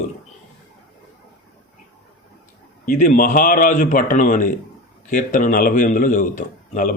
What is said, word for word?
ఇది మహారాజు పట్టణం అని కీర్తన నలభై ఎనిమిదిలో చదువుతాం. నలభై